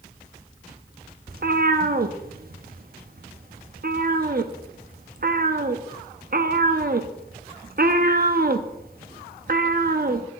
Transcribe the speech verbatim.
Ow! Ow! Ow! Ow!